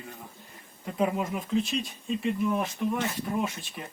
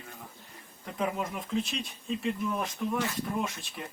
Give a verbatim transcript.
Тепер можна включити і підналаштувати трошечки